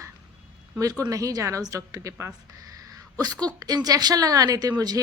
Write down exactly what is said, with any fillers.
मेरे को नहीं जाना उस डॉक्टर के पास, उसको इंजेक्शन लगाने थे मुझे।